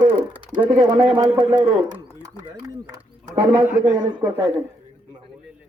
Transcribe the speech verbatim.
ಜೊತೆಗೆ ಹೊಣೆಗೆ ಮಾಲ್ಪಡ್ಲವರು ಸನ್ಮಾನಿಸಬೇಕು ಎನಿಸ್ಕೊಳ್ತಾ ಇದ್ದೇನೆ.